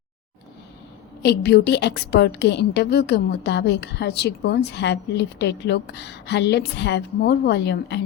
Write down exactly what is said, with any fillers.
एक beauty expert के interview के मुताबिक हर cheekbones have lifted look, her lips have more volume and